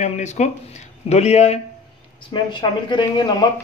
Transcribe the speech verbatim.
हमने इसको धो लिया है। इसमें हम शामिल करेंगे नमक,